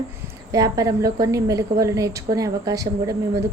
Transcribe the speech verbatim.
వ్యాపారంలో కొన్ని మెలకువలు నేర్చుకునే అవకాశం కూడా మీ ముందుకు